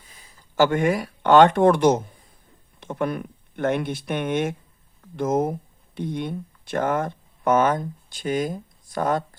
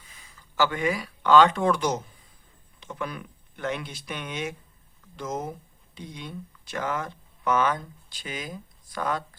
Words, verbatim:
अब है आठ और दो, तो अपन लाइन खींचते हैं, एक दो तीन चार पाँच छः सात